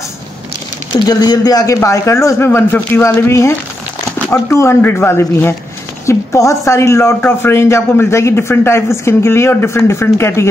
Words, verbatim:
तो जल्दी जल्दी आके बाय कर लो। इसमें वन फिफ्टी वाले भी हैं और टू हंड्रेड वाले भी हैं। ये बहुत सारी लॉट ऑफ रेंज आपको मिल जाएगी डिफरेंट टाइप स्किन के लिए और डिफरेंट डिफरेंट कैटेगरी